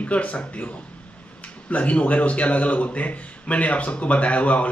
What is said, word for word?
कर सकते हो। प्लगइन वगैरह उसके अलग अलग होते हैं, मैंने आप सबको बताया हुआ